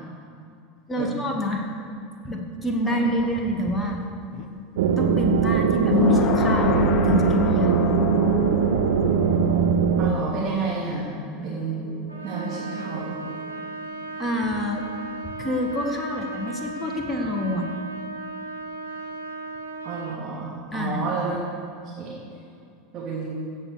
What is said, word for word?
เราชอบนะแบบกินได้เรื่อยๆเลยแต่ว่าต้องเป็นบ้านที่แบบไม่ใช่ข้าวถึงจะกินเยอะเราเป็นยังไงอ่ะเป็นน้ำไม่ใช่ข้าวอ่าคือก็ข้าวแหละแต่ไม่ใช่พวกที่เป็นโลอ่ะอ๋ออ๋ออ๋อโอเคก็เป็น